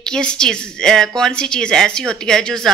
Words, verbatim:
किस चीज़ कौन सी चीज़ ऐसी होती है जो